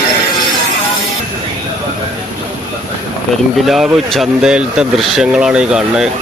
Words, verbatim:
പെരുമ്പിലാവ് ചന്തയിലത്തെ ദൃശ്യങ്ങളാണ് ഈ കാണുന്നത്.